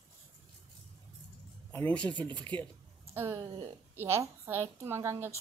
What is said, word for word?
Har du nogensinde følt det forkert? Øh, ja, rigtig mange gange. Jeg